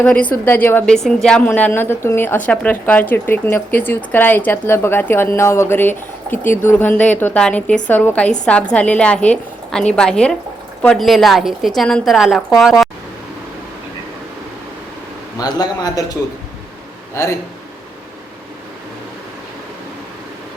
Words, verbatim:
घरी सुद्धा जेव्हा बेसिन जाम होणार ना तर तुम्ही अशा प्रकारची ट्रिक नक्कीच यूज करा। याच्यातलं बघा ते अन्न वगैरे किती दुर्गंध येत होता आणि ते सर्व काही साफ झालेले आहे आणि बाहेर पडलेलं आहे। त्याच्यानंतर आला कॉल माझला का मादर चोत अरे